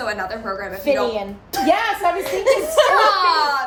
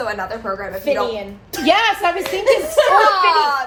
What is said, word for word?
So another program if Finian. you don't. Yes, I was thinking. Stop.